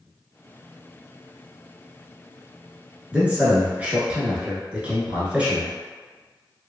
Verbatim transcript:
Then suddenly, a short time after, they came upon the fisherman.